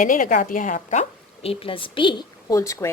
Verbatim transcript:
मैंने लगा दिया है आपका ए प्लस बी होल स्क्वायर